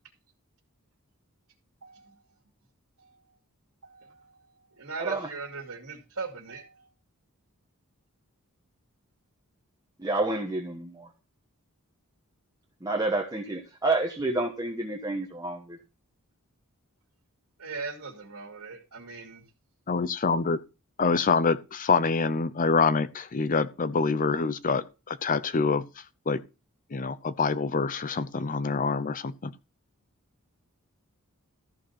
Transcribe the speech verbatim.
And not if you're under the new covenant. Yeah, I wouldn't get any more. Not that I think it. I actually don't think anything's wrong with it. Yeah, there's nothing wrong with it. I mean, I always found it. I always found it funny and ironic. You got a believer who's got a tattoo of, like, you know, a Bible verse or something on their arm or something.